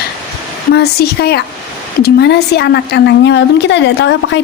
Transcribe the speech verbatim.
masih kayak gimana sih anak-anaknya, walaupun kita tidak tahu apakah